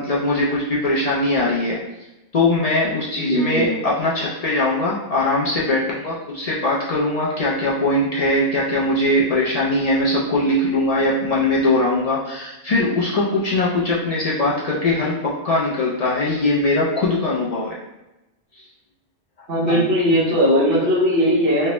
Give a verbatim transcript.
मतलब मुझे कुछ भी परेशानी आ रही है तो मैं उस चीज में अपना छत पे जाऊंगा, आराम से बैठूंगा, खुद से बात करूंगा, क्या क्या पॉइंट है, क्या क्या मुझे परेशानी है, मैं सबको लिख लूंगा या मन में दोहराऊंगा। फिर उसका कुछ ना कुछ अपने से बात करके हल पक्का निकलता है, ये मेरा खुद का अनुभव है। हाँ बिल्कुल, ये तो है भाई, मतलब यही है